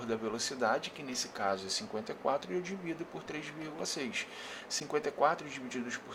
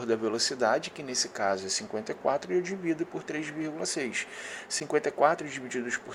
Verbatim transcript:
da velocidade, que nesse caso é cinquenta e quatro, e eu divido por três vírgula seis. cinquenta e quatro divididos por